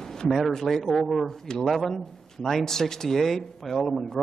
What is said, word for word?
Matters laid over eleven, nine sixty-eight by Alderman Grant.